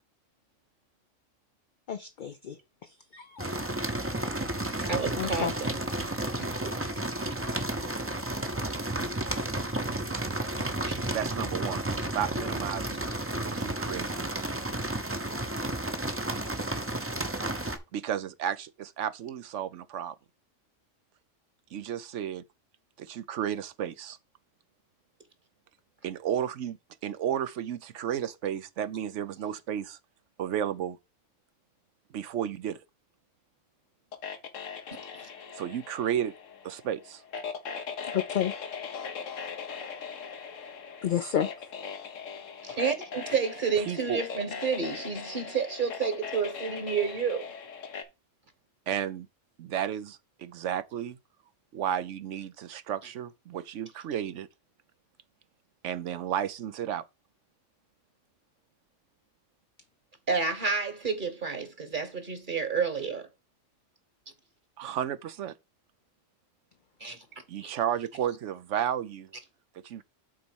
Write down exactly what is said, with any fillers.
Hush, Daisy. I didn't catch it. That's number one. Stop minimizing. Because it's actually it's absolutely solving a problem. You just said that you create a space. In order for you, in order for you to create a space, that means there was no space available before you did it. So you created a space. Okay. Yes, sir. And she takes it in two People, different cities. She she ta- she'll take it to a city near you. And that is exactly why you need to structure what you've created and then license it out. At a high ticket price, because that's what you said earlier. one hundred percent. You charge according to the value that you